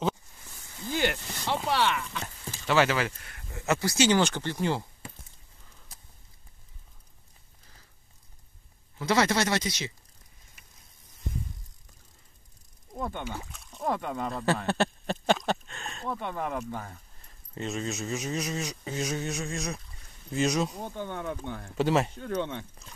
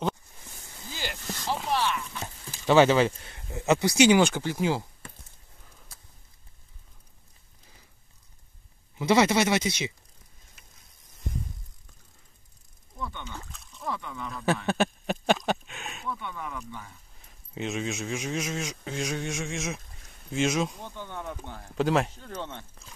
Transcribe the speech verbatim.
Есть! Опа! Давай, давай. Отпусти немножко плетню. Ну давай, давай, давай, течи. Вот она. Вот она, родная. Вот она, родная. Вижу, вижу, вижу, вижу, вижу, вижу, вижу, вижу. Вижу. Вот она, родная. Поднимай. Черенок.